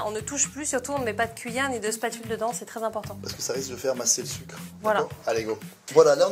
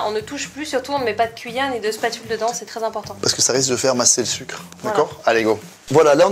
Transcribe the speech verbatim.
On ne touche plus, surtout on ne met pas de cuillère ni de spatule dedans, c'est très important. Parce que ça risque de faire masser le sucre. Voilà. D'accord? Allez, go. Voilà, là